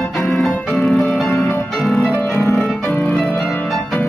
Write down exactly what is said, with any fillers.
(no speech)